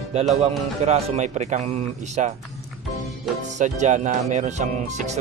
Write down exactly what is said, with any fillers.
dalawang piraso, may prekang isa. At sadya na meron siyang six